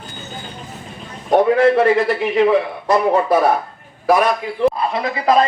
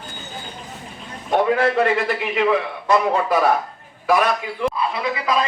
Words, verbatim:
অভিনয় করে গেছে কৃষি কর্মকর্তারা, তারা কিছু আসলে কি তারা